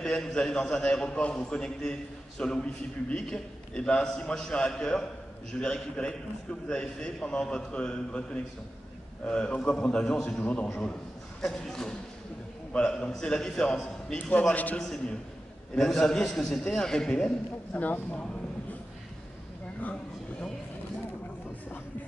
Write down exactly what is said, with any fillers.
Vous allez dans un aéroport, vous vous connectez sur le Wi-Fi public, et ben si moi je suis un hacker, je vais récupérer tout ce que vous avez fait pendant votre, votre connexion. Euh, Comme quoi prendre l'avion, c'est toujours dangereux. Toujours. Voilà, donc c'est la différence. Mais il faut avoir les deux, c'est mieux. Et Mais vous saviez ce que c'était un V P N? Non.